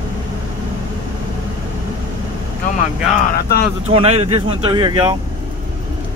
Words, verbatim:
Oh my God, I thought it was a tornado just went through here, y'all.